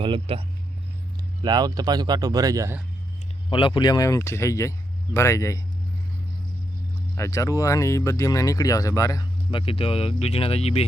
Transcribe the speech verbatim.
હલકતા એટલે આ વખતે પાછું કાંટો ભરાઈ જાય. ઓલા ફૂલિયામાં એમથી થઈ જાય, ભરાઈ જાય. આ ચરવા ને એ બધી અમને નીકળી આવશે બહાર. બાકી તો દૂધીના તો હજી બે